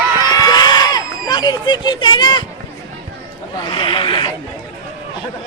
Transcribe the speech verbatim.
Lagi di sini,